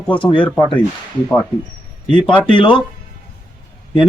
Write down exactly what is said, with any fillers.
కోసం ఏర్పాటైంది ఈ పార్టీ. ఈ పార్టీలో